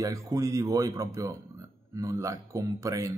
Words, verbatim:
alcuni di voi proprio non la comprendono.